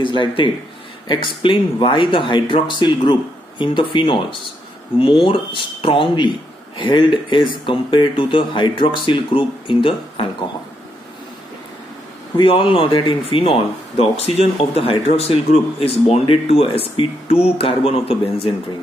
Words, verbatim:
is like that. Explain why the hydroxyl group in the phenols more strongly held as compared to the hydroxyl group in the alcohol. We all know that in phenol, the oxygen of the hydroxyl group is bonded to a s p two carbon of the benzene ring.